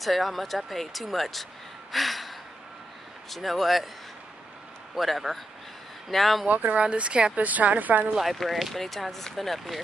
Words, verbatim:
tell you how much I paid. Too much. But you know what? Whatever. Now I'm walking around this campus trying to find the library as many times as I've been up here.